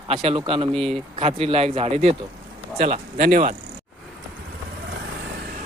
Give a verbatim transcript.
अशा लोकांना मी खात्रीलायक झाडे देतो. चला, धन्यवाद.